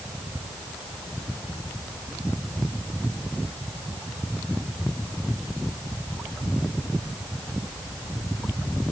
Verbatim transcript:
(no speech)